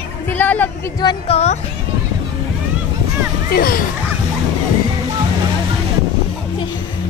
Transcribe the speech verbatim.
Si Lolo, bibidyoan ko. Si Lolo.